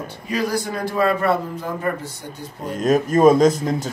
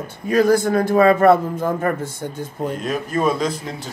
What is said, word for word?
You're listening to our problems on purpose at this point. Yep, you are listening to